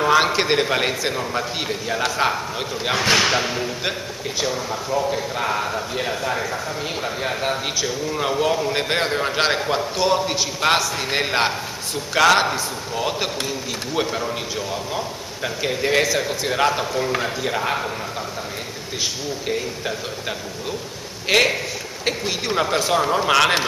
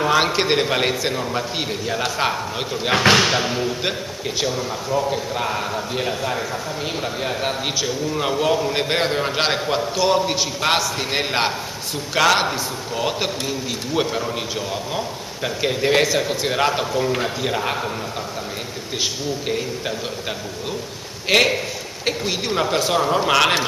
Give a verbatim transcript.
anche delle valenze normative di halakha. Noi troviamo nel Talmud che c'è una macloche tra Rabbi Elazar e Chachamim. Rabbi Elazar dice un uomo, un ebreo deve mangiare quattordici pasti nella sukkah di Sukkot, quindi due per ogni giorno, perché deve essere considerato come una dirà, come un appartamento, teshvu che è in taduru, e, e quindi una persona normale